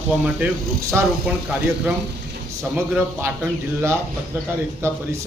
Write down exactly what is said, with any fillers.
આપવા માટે વૃક્ષારોપણ કાર્યક્રમ સમગ્ર પાટણ જિલ્લા પત્રકાર એકતા પરિષદ